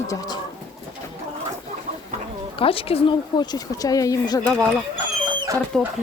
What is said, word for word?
їдять. Качки знову хочуть, хоча я їм вже давала картоплю.